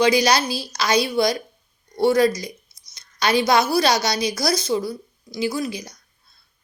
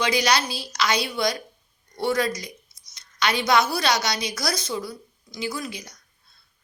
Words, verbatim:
वडिलांनी आईवर ओरडले आणि बाहू रागाने घर सोडून निघून गेला.